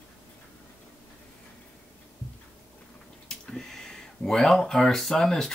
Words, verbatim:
Well, our sun is